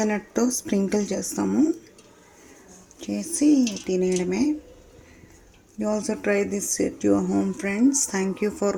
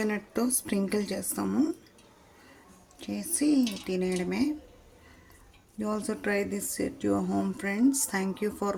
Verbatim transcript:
నట్తో sprinkle చేస్తాము, చేసి తినేయడమే. You also try this at your home, friends. Thank you for